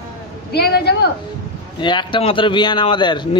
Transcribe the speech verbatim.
বিয়ে হয়ে যাবো একটা মাত্র বিয়ান আমাদের